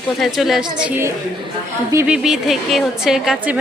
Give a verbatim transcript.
কোথায় চলে আসছি বিবিবি থেকে হচ্ছে কাচ্চি